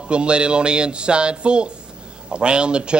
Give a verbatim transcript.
Let it on the inside, fourth, around the turn.